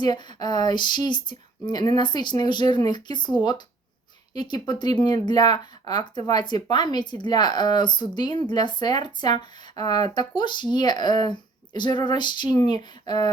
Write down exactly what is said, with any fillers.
шість ненасичених жирних кислот, які потрібні для активації пам'яті, для судин, для серця. Також є жиророзчинні